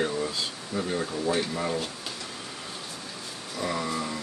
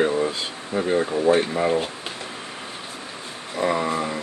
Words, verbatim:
Maybe like a white metal. Um,